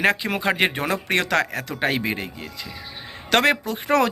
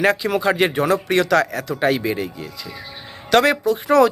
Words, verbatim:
মীনাক্ষী মুখার্জির জনপ্রিয়তা এতটাই বেড়ে গিয়েছে। তবে প্রশ্ন